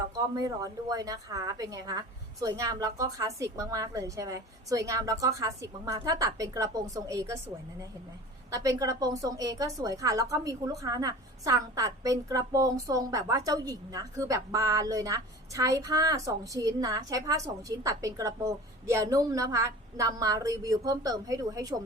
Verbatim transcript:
แล้วก็ไม่ร้อนด้วยนะคะเป็นไงคะสวยงามแล้วก็คลาสสิกมากๆเลยใช่ไหมสวยงามแล้วก็คลาสสิกมากๆถ้าตัดเป็นกระโปรงทรง A ก็สวยนะเนี่ยเห็นไหมแต่เป็นกระโปรงทรง A ก็สวยค่ะแล้วก็มีคุณลูกค้าน่ะสั่งตัดเป็นกระโปรงทรงแบบว่าเจ้าหญิงนะคือแบบบานเลยนะใช้ผ้าสองชิ้นนะใช้ผ้าสองชิ้นตัดเป็นกระโปรงเดี๋ยวนุ่มนะคะนำมารีวิวเพิ่มเติมให้ดูให้ชม